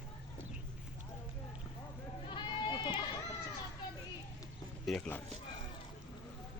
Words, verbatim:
एक लाख